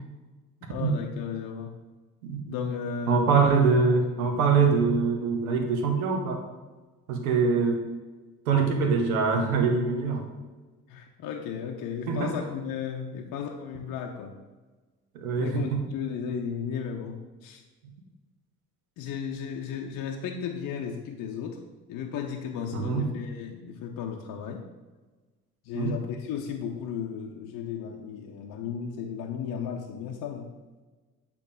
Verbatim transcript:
Oh, d'accord, je vois. Donc, On va euh, parler de, on va parler de la Ligue des Champions ou pas? Parce que ton équipe est déjà éliminée, hein. ok, ok. Je pense ça comme, euh, je pense ça comme une blague, quoi. Oui. Comme si tu es déjà éliminé, mais bon. Je, je, je, je respecte bien les équipes des autres. Je ne veux pas dire que Barcelone ne Mhm. fait, ne fait pas le travail. J'ai- Mhm. J'apprécie aussi beaucoup le, le jeu de la, euh, Lamine, c'est Lamine Yamal, c'est bien ça, non?